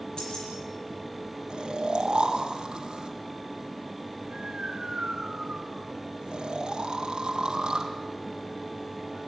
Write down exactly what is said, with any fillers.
(no speech)